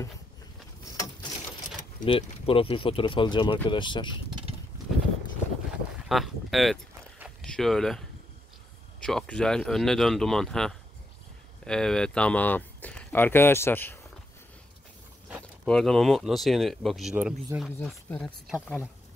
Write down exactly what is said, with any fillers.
Bir profil fotoğrafı alacağım arkadaşlar. Hah, evet. Şöyle. Çok güzel. Önüne dön duman. Ha. Evet, tamam. Arkadaşlar. Bu arada Mamo nasıl yeni bakıcılarım? Güzel güzel, süper, hepsi takkalı.